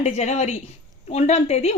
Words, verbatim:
ஜனவரி ஒன்றாம் தேதி